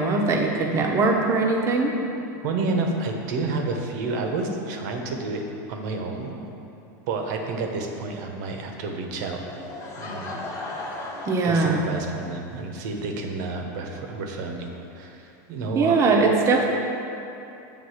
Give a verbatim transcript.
of that you could network or anything? Funny enough, I do have a few. I was trying to do it on my own, but I think at this point I might have to reach out, um, get some Yeah. advice from them and see if they can uh, refer, refer me. You know, uh, Yeah, it's definitely